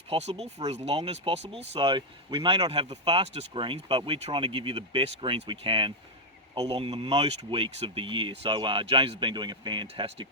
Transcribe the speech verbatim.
possible for as long as possible. So we may not have the fastest greens, but we're trying to give you the best greens we can along the most weeks of the year. So uh, James has been doing a fantastic